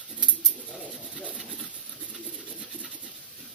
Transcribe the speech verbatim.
(no speech)